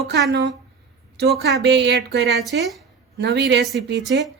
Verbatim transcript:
ચોખાનો ચોખા બે એડ કર્યા છે, નવી રેસીપી છે,